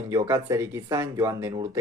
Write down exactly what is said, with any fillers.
Jokatzerik izan joan den urte